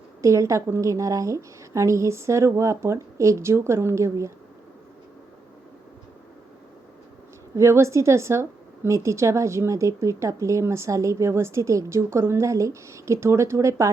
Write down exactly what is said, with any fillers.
तेल टाकून घेणार आहे आणि हे सर्व आपण एकजीव करून घेऊया। व्यवस्थित असं मेथीच्या भाजीमध्ये पीठ, आपले मसाले व्यवस्थित एकजीव करून झाले की थोडं थोडं पाणी